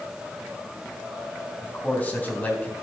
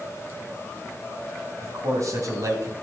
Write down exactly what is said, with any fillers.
Of course, such a light